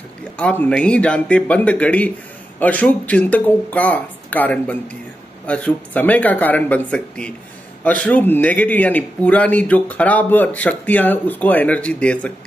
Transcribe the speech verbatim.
सकती है। आप नहीं जानते बंद घड़ी अशुभ चिंतकों का कारण बनती है, अशुभ समय का कारण बन सकती है, अशुभ नेगेटिव यानी पुरानी जो खराब शक्तियां हैं उसको एनर्जी दे सकती है।